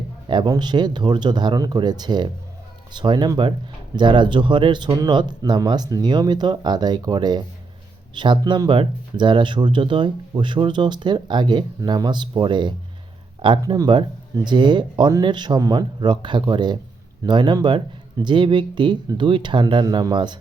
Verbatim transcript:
এবং সে ধৈর্য ধারণ করেছে। ছয় নম্বর, যারা জোহরের সুন্নত নামাজ নিয়মিত আদায় করে। সাত নম্বর, যারা সূর্যোদয় ও সূর্যাস্তের আগে নামাজ পড়ে। আট নম্বর, যে অন্যের সম্মান রক্ষা করে। নয় নম্বর, যে ব্যক্তি দুই ঠান্ডার নামাজ